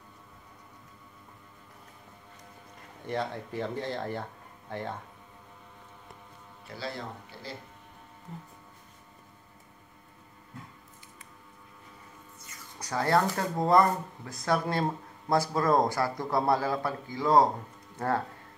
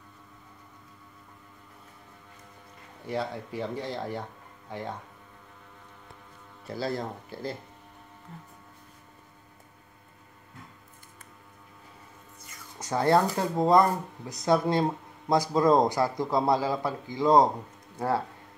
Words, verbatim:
Ayah, ayah pergi ambil ayah, ayah, ayah. Jalan yang okey deh. Sayang terbuang besar nih Mas Bro, satu koma delapan kilo. Nah,